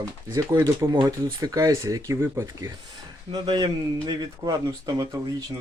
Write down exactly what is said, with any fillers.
З якою допомогою ти тут стикаєшся? Які випадки? Надаємо невідкладну стоматологічну